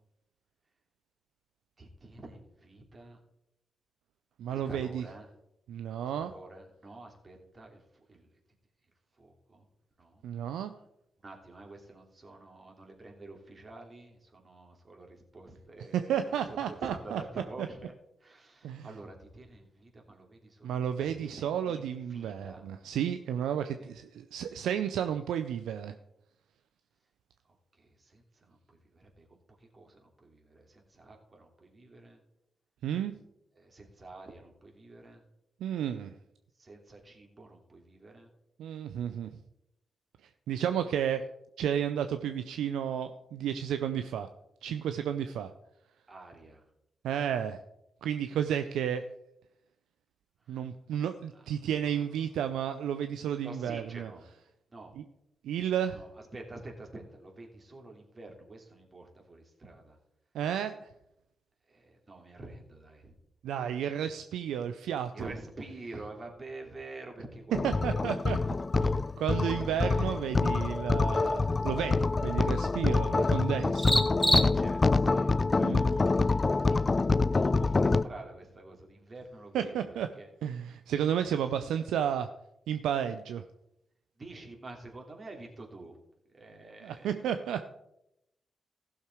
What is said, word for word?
Ti tiene in vita Ma il lo vedi? calore? Il No, calore? No, aspetta, il, fu- il- ti- ti- il fuoco? No. no. Un attimo, eh, queste non sono, non le prendere ufficiali, sono solo risposte che sto pensando ad altre cose. Allora, ti tiene in vita, ma lo vedi solo Ma lo vedi d'inverno. solo In vita. d'inverno. Sì, è una roba che ti- se- senza non puoi vivere. Ok, senza non puoi vivere. Beh, con poche cose non puoi vivere. Senza acqua non puoi vivere. Mm? eh, senza aria non puoi vivere. Mm. Senza cibo non puoi vivere. Mhm. Diciamo che ci eri andato più vicino dieci secondi fa, cinque secondi fa. Aria. Eh, quindi cos'è che non, no- ti tiene in vita ma lo vedi solo d'inverno? L'ossigeno. No. I- Il... No, aspetta, aspetta, aspetta. Lo vedi solo l'inverno. Questo mi porta fuori strada. Eh? Eh, no, mi arrendo, dai. Dai, il respiro, il Il fiato. respiro, e vabbè, è vero, perché quando... Quando è inverno vedi il... lo vedi, vedi il respiro, il condenso. Cioè, sì, mi, mi porta fuori strada questa cosa, d'inverno lo vedi, perché... Secondo me siamo abbastanza in pareggio. Dici, ma secondo me hai vinto tu. Eh,